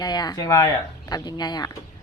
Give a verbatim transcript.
ไงอ่ะเชียงรายอ่ะกลับยังไงอ่ะ